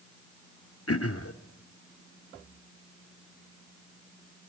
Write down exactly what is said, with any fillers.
(no speech)